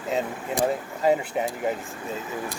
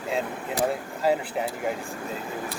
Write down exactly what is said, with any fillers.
And, you know, I understand you guys, it was